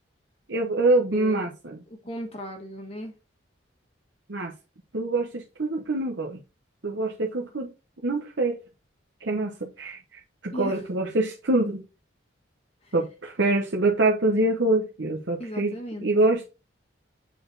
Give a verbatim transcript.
Eu, eu bebo massa. O contrário, né? Massa. Tu gostas de tudo o que eu não gosto. Tu gostas daquilo que eu não prefiro, que é massa. Tu, yeah. tu gostas de tudo. Só preferes batatas e arroz. Eu só prefiro. Exatamente. E gosto